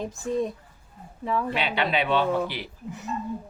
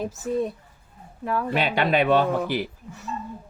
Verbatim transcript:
เอฟซีน้องแม่จำได้บ่เมื่อกี้